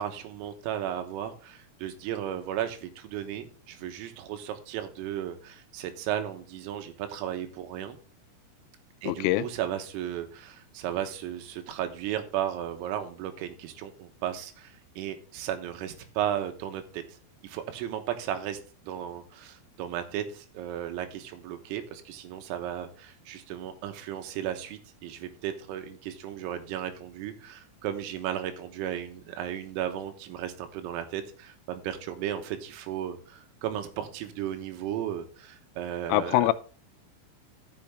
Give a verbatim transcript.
préparation mentale à avoir, de se dire, heu: «Voilà, je vais tout donner. Je veux juste ressortir de, heu, cette salle en me disant: "J'ai pas travaillé pour rien"». Et du coup, OK. ça va se ça va se se traduire par, heu, voilà, on bloque à une question, on passe et ça ne reste pas, heu, dans notre tête. Il faut absolument pas que ça reste dans dans ma tête, heu, la question bloquée parce que sinon ça va justement influencer la suite et je vais peut-être, heu, une question que j'aurais bien répondu, comme j'ai mal répondu à une à une d'avant qui me reste un peu dans la tête, va me perturber. En fait, il faut, heu, comme un sportif de haut niveau, heu Apprendre heu à